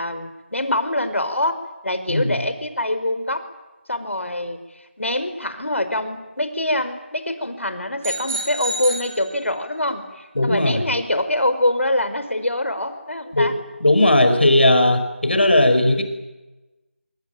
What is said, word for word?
ném bóng lên rổ là kiểu Ừm. để cái tay vuông góc, xong rồi ném thẳng vào trong mấy cái um, mấy cái khung thành đó, nó sẽ có một cái ô vuông ngay chỗ cái rổ đúng không? Xong Đúng rồi ném rồi. ngay chỗ cái ô vuông đó là nó sẽ vô rổ, phải không ta? Đúng, đúng rồi, thì, ờ, thì cái đó là những cái